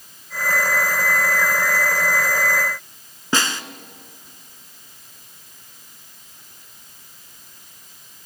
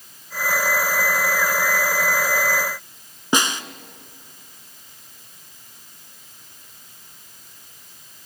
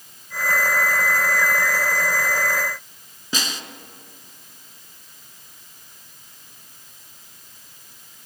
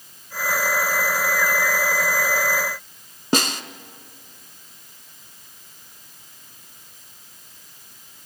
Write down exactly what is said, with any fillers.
(no speech)